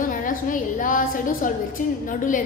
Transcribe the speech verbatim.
நல்லா சொன்னால் எல்லா சைடும் சால்வ் வச்சு நடுவில்